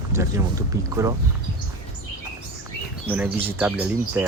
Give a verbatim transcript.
un giardino molto piccolo, non è visitabile all'interno.